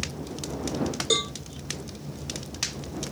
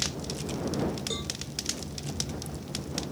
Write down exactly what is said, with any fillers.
(no speech)